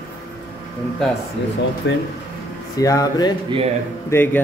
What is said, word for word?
Fantastico. Il soffit si apre, yeah.